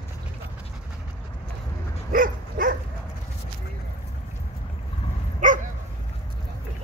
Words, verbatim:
(no speech)